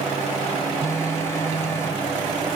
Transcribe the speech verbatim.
(no speech)